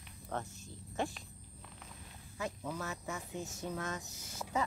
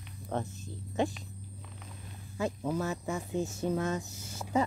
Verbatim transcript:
ゴシゴシ。はい、お待たせしました。